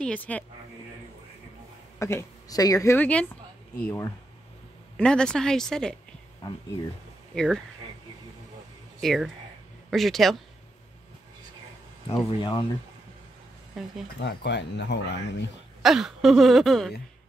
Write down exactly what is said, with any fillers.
His hit. Okay, so you're who again? Eeyore. No, that's not how you said it. I'm ear. Ear. Ear. Where's your tail? Over yonder. Okay. Not quite in the hole on me. Oh. Yeah.